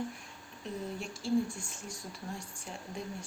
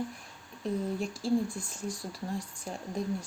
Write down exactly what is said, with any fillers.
Як іноді з лісу доносяться дивні